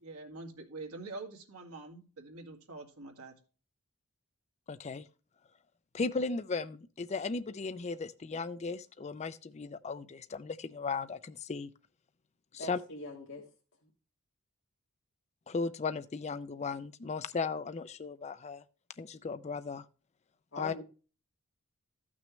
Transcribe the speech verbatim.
Yeah, mine's a bit weird. I'm the oldest for my mum, but the middle child for my dad. Okay. People in the room, is there anybody in here that's the youngest, or are most of you the oldest? I'm looking around. I can see some. That's the youngest. Claude's one of the younger ones. Marcel, I'm not sure about her. I think she's got a brother. I'm,